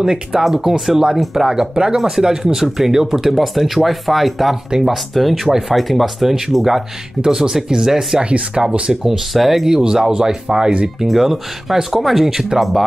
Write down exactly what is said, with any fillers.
conectado com o celular em Praga. Praga é uma cidade que me surpreendeu por ter bastante Wi-Fi, tá? Tem bastante Wi-Fi, tem bastante lugar. Então, se você quiser se arriscar, você consegue usar os Wi-Fis e pingando. Mas como a gente trabalha